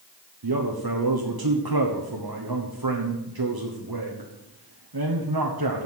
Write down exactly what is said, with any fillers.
The other fellows were too clever for my young friend Joseph Wegg, and knocked out